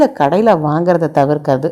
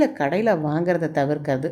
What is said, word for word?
இந்த கடையில் வாங்குறத தவிர்க்கிறது